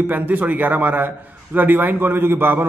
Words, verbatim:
पैंतीस और ग्यारह मारा है, उसका डिवाइन कौन में जो कि बावन